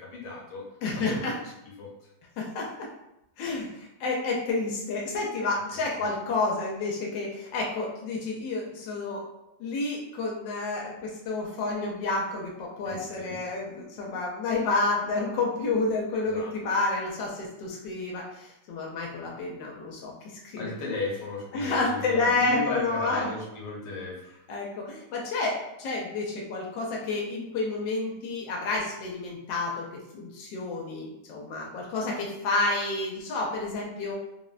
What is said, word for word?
Capitato, faceva schifo. È è triste. Senti, ma c'è qualcosa invece che ecco, tu dici: "Io sono lì con questo foglio bianco", che po può essere insomma un iPad, un computer, quello che ti Esatto. pare, non so se tu scrivi, ma insomma ormai con la penna non lo so chi Al scrive. telefono scrivo Al sul telefono, bibliotecario, a scrivo al telefono. Ecco, ma c'è c'è invece qualcosa che in quei momenti avrai sperimentato che funzioni, insomma, qualcosa che fai, non so, per esempio